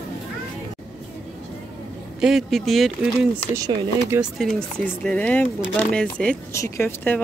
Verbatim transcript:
Evet, bir diğer ürün ise şöyle göstereyim sizlere. Burada mezet çiğ köfte var.